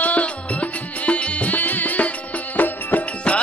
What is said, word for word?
(no speech)